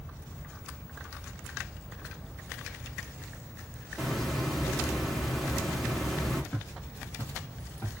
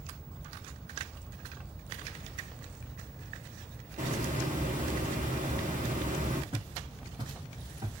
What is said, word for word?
(no speech)